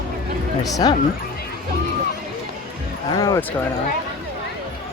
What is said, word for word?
There's something. I don't know what's going on.